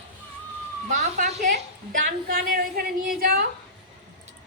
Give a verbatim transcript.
বাঁ পাকে ডান কানের ওইখানে নিয়ে যাও।